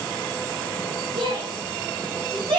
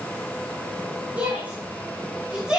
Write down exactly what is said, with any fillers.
(no speech)